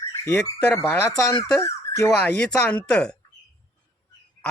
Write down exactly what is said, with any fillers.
एक तर बाळाचा अंत किंवा आईचा अंत